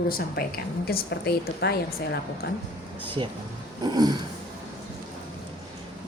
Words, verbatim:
perlu sampaikan. Mungkin seperti itu Pak yang saya lakukan. Siap.